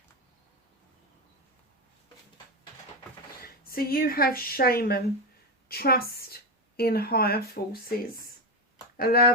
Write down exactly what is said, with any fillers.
So you have shaman, trust in higher forces. Allow